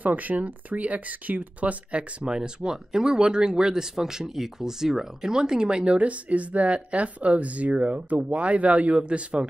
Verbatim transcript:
function three x cubed plus x minus one. And we're wondering where this function equals zero. And one thing you might notice is that f of zero, the y value of this function,